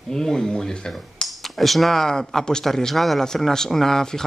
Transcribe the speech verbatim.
muy, muy ligero. Es una apuesta arriesgada el hacer una, una fijación